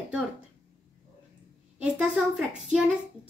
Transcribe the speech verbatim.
torta. Estas son fracciones